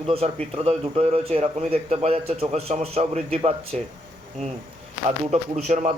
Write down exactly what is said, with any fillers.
দোষ আর পিতৃদোষ দুটোই রয়েছে, এরকমই দেখতে পাওয়া যাচ্ছে। চোখের সমস্যাও বৃদ্ধি পাচ্ছে। হুম আর দুটো পুরুষের মাধ্যমে